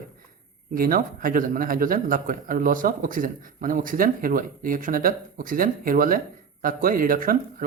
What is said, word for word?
gain of hydrogen মানে hydrogen লাভ কৰে আৰু লছ অফ অক্সিজেন মানে অক্সিজেন হেৰুৱায় ৰিয়েকশ্যন এটাত অক্সিজেন হেৰুৱালে তাক কয় ৰিডাকশ্যন